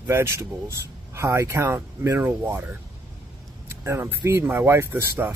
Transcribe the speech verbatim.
vegetables, high count mineral water. And I'm feeding my wife this stuff